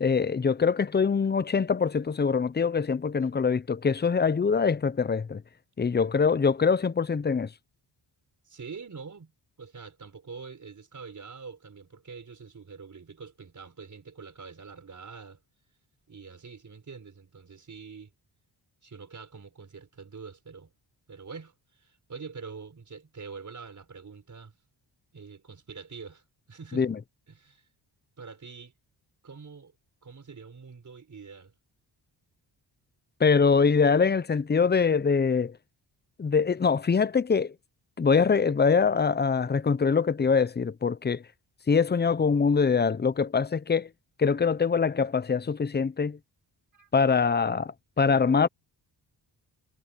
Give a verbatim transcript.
Eh, yo creo que estoy un ochenta por ciento seguro, no te digo que cien porque nunca lo he visto, que eso es ayuda extraterrestre. Y yo creo, yo creo cien por ciento en eso. Sí, no, o sea, tampoco es es descabellado, también porque ellos en sus jeroglíficos pintaban pues gente con la cabeza alargada y así, ¿sí me entiendes? Entonces sí, sí uno queda como con ciertas dudas, pero, pero bueno. Oye, pero ya te devuelvo la, la pregunta eh, conspirativa. Dime. Para ti, ¿cómo, cómo sería un mundo ideal? Pero ideal en el sentido de, de, de- eh, no, fíjate que voy a, re- voy a, a- a reconstruir lo que te iba a decir, porque sí he soñado con un mundo ideal. Lo que pasa es que creo que no tengo la capacidad suficiente para, para armar.